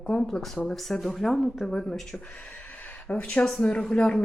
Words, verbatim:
комплексу, але все доглянути. Видно, що вчасно і регулярно